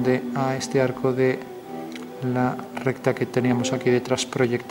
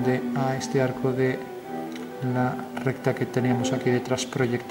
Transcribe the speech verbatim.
de, a este arco de la recta que teníamos aquí detrás proyectada.